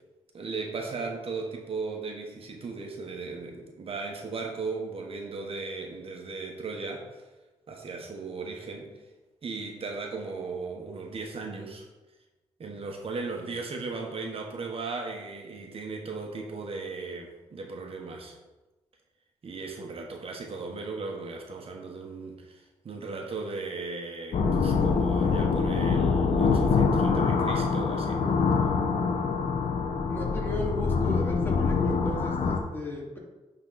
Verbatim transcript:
Le pasan todo tipo de vicisitudes. de- de- va en su barco volviendo de- desde Troya hacia su origen y tarda como unos diez años en los cuales los dioses le van poniendo a prueba y, y tiene todo tipo de, de problemas. Y es un relato clásico de Homero, claro, porque ya estamos hablando de un, de un relato de, pues, como ya por el ochocientos antes de Cristo o así. No he tenido el gusto de ver esta película, entonces, este,